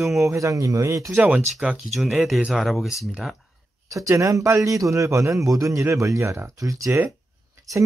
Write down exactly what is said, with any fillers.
이승호 회장님의 투자 원칙과 기준에 대해서 알아보겠습니다. 첫째는 빨리 돈을 버는 모든 일을 멀리하라. 둘째,